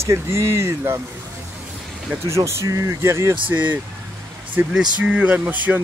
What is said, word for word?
Ce qu'elle dit, il a, il a toujours su guérir ses, ses blessures émotionnelles.